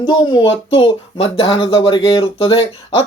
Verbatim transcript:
ಒಂದು ಮೂವತ್ತು ಮಧ್ಯಾಹ್ನದವರೆಗೆ ಇರುತ್ತದೆ.